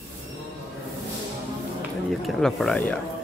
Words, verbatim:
ये क्या लफड़ा यार।